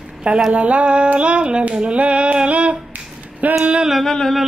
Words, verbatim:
La la la la la la la la la la la la la la la.